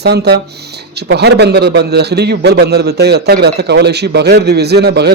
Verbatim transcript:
افغانستان ته چې په هر بندر باندې داخليږي بل بندر به تګ راتګ کولای شي بغیر د ویزې نه بغیر